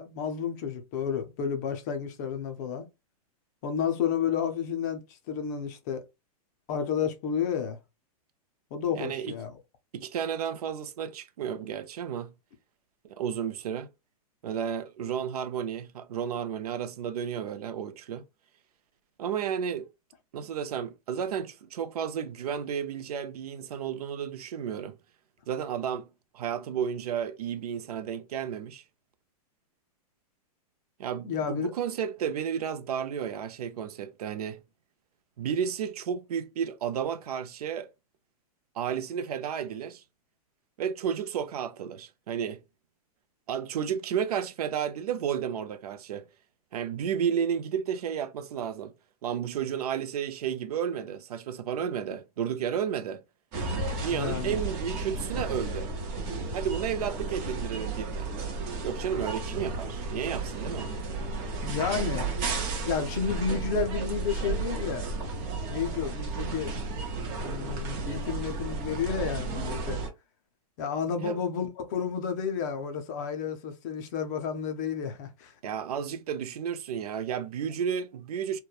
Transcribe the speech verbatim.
mazlum çocuk, doğru. Böyle başlangıçlarında falan. Ondan sonra böyle hafifinden çıtırından işte arkadaş buluyor ya. O da Yani hoş iki, ya. iki taneden fazlasına çıkmıyor gerçi ama uzun bir süre. Böyle Ron Harmony, Ron Harmony arasında dönüyor böyle o üçlü. Ama yani nasıl desem zaten ç- çok fazla güven duyabileceği bir insan olduğunu da düşünmüyorum. Zaten adam hayatı boyunca iyi bir insana denk gelmemiş. Ya Ya bu, bu bir konsept de beni biraz darlıyor ya şey konsepti hani birisi çok büyük bir adama karşı ailesini feda edilir ve çocuk sokağa atılır. Hani a- çocuk kime karşı feda edildi? Voldemort'a karşı. Yani büyü birliğinin gidip de şey yapması lazım. Lan bu çocuğun ailesi şey gibi ölmedi. Saçma sapan ölmedi. Durduk yere ölmedi. Dünyanın en yani büyük kötüsüne öldü. Hadi buna evlatlık edindirelim birine. Yok canım öyle kim yapar? Niye yapsın değil mi? yani ya şimdi Büyücüler Birliği de şey değil ya. Ne diyor? Bizdeki eğitim metnimiz veriyor ya yani. İşte. Ya ana Ya baba bulma kurumu da değil yani. Orası Aile ve Sosyal İşler Bakanlığı değil ya. Ya azıcık da düşünürsün ya. Ya büyücünü büyücü